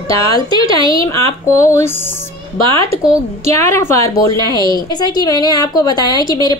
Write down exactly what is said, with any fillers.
डालते टाइम आपको उस बात को ग्यारह बार बोलना है। जैसा कि मैंने आपको बताया कि मेरे